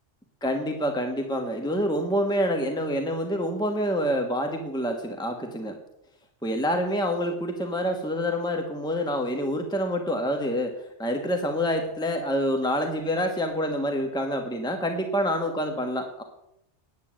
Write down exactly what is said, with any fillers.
கண்டிப்பா, கண்டிப்பாங்க. இது வந்து ரொம்பவுமே எனக்கு என்ன என்ன வந்து ரொம்பவுமே பாதிப்புக்குள்ளாச்சுங்க ஆக்குச்சுங்க. இப்ப எல்லாருமே அவங்களுக்கு புடிச்ச மாரி சுதந்திரமா இருக்கும்போது, நான் என்னைய ஒருத்தர மட்டும் அதாவது நான் இருக்கிற சமுதாயத்துல அது ஒரு நான்கு, அஞ்சு பேராச்சும் என் கூட இந்த மாரி இருக்காங்க அப்டின்னா, கண்டிப்பா நானும் உட்கார்ந்து பண்ணலாம்.